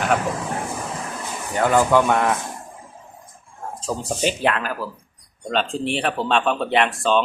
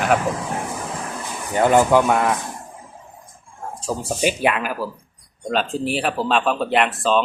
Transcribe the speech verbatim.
ครับผมเดี๋ยวเราก็มาชมสเปคยางนะครับผมสำหรับชุดนี้ครับผมมาพร้อมกับยางสอง